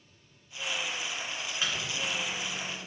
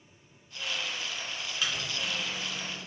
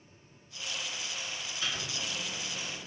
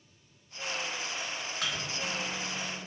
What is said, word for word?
(no speech)